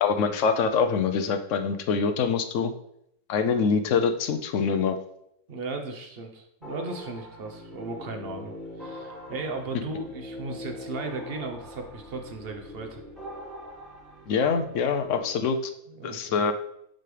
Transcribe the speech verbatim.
Aber mein Vater hat auch immer gesagt, bei 'nem Toyota musst du einen Liter dazu tun immer. Ja, das stimmt. Ja, das finde ich krass. Aber keine Ahnung. Ey, aber du, ich muss jetzt leider gehen, aber das hat mich trotzdem sehr gefreut. Ja, ja, absolut. Das, Okay. äh